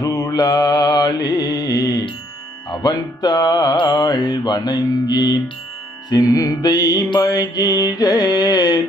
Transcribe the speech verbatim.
அருளாளே அவன் தாழ் வணங்கி சிந்தை மகிழ